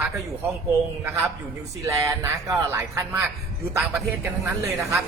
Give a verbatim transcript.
ก็อยู่ฮ่องกงนะครับอยู่นิวซีแลนด์นะก็หลายท่านมากอยู่ต่างประเทศกันทั้งนั้นเลยนะครับ